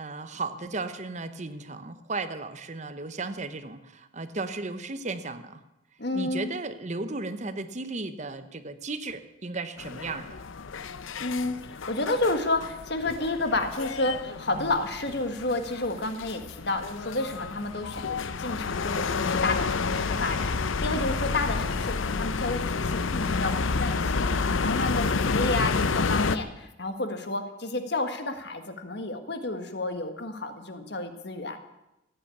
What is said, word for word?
呃，好的教师呢进城，坏的老师呢留乡下这种呃教师流失现象呢？你觉嗯。得留住人才的激励的这个机制应该是什么样儿的？嗯，我觉得就是说，先说第一个吧，就是说好的老师，就是说，其实我刚才也提到，就是说为什么他们都选择进城或者说去大的城市去发展。第一个就是说大的城市可能他们教育体系并没有在一些，可能他们的职业呀这各方面，然后或者说这些教师的孩子可能也会就是说有更好的这种教育资源。